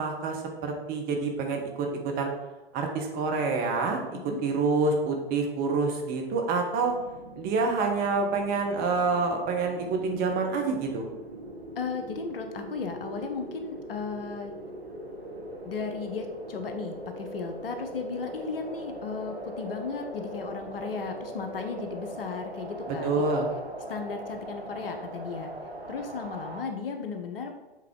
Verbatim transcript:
Apakah seperti jadi pengen ikut-ikutan artis Korea, ikut tirus, putih, kurus gitu, atau dia hanya pengen, eee, pengen ikutin zaman aja gitu? Eee, jadi menurut aku ya awalnya mungkin, eee, dari dia coba nih pakai filter terus dia bilang, "Ih lihat nih, eee, putih banget jadi kayak orang Korea, terus matanya jadi besar," kayak gitu kan. Jadi Betul. standar cantik anak Korea kata dia. Terus lama-lama dia bener-bener